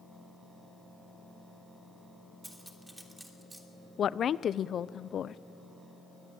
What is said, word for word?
What rank did he hold on board?